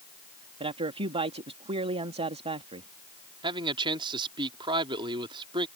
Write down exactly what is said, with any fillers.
but after a few bites it was queerly unsatisfactory. Having a chance to speak privately with Spring